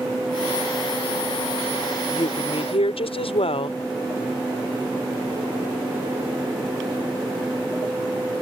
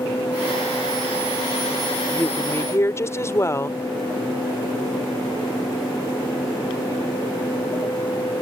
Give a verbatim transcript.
You can hear just as well.